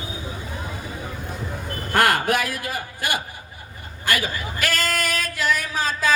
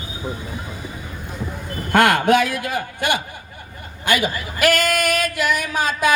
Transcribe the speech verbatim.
હા બધા આવી જજો, ચલો આવી જાઓ. એ જય માતા.